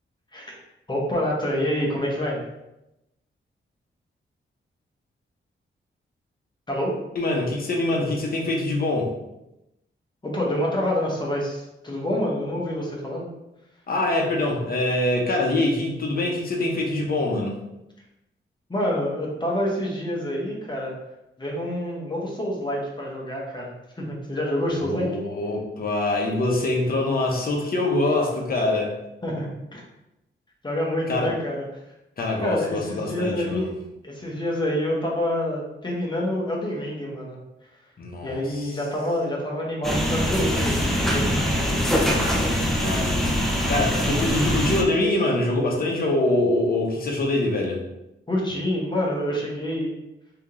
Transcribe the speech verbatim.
Opa, Nathan, e aí, como é que vai? Alô? E, mano, o que que você me manda? O que que você tem feito de bom? Opa, deu uma travada na sua voz. Tudo bom, mano? Eu não ouvi você falando. Ah, é, perdão. É, cara, e aí, que- tudo bem? O que que você tem feito de bom, mano? Mano, eu tava esses dias aí, cara, vendo um novo Souls-like pra jogar, cara. Você já jogou Souls-like? Opa, e você entrou num assunto que eu gosto, cara. Joga muito, né, Cara, cara? cara, Cara, gosto, gosto esses dias bastante, mano. aí, esses dias aí eu tava terminando Elden Ring, mano. E aí já tava, já tava Nossa. animado pra ver hoje esse jogo. Cara, tu curtiu o The Ring, mano? Jogou bastante ou, ou- ou o que que você achou dele, velho? Curti, mano, eu cheguei.